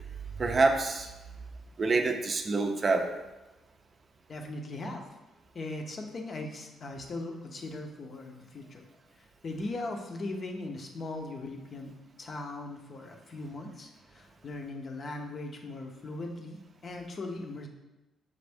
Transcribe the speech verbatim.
perhaps related to slow travel. Definitely have. It's something I, s- I still consider for the future. The idea of living in a small European town for a few months, learning the language more fluently, and truly immersing.